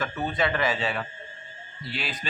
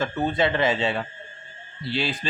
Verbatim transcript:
तो to Z रह जाएगा। ये इसमें